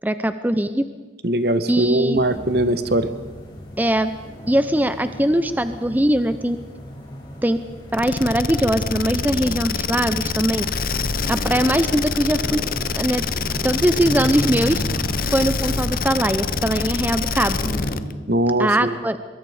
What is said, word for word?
pra cá, para o Rio. Que legal, isso foi um E marco, né, na história. É, e assim, aqui no estado do Rio, né, tem, tem praias maravilhosas, ainda mais na região dos lagos também. A praia mais linda que eu já fui, né, todos esses anos meus, foi no Pontal do Atalaia, Atalaia em Arraial do Cabo. A Nossa. água